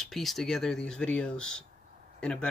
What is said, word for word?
piece together these videos in a better